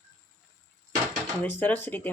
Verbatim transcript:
હવે સરસ રીતે